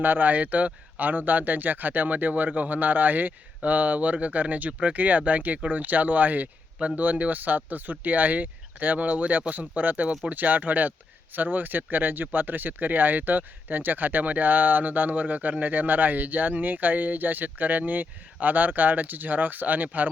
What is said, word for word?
होणार आहेत, अनुदान त्यांच्या खात्यामध्ये वर्ग होणार आहे। वर्ग करण्याची प्रक्रिया बँकेकडून चालू आहे, पण दोन दिवस सात सुट्टी आहे, त्यामुळे उद्यापासून परत पुढच्या आठवड्यात सर्व शेतकऱ्यांची पात्र शेतकरी आहेत त्यांच्या खात्यामध्ये अनुदान वर्ग करण्यात येणार आहे। ज्यांनी काही ज्या शेतकऱ्यांनी आधार कार्डाची झेरॉक्स आणि फार्म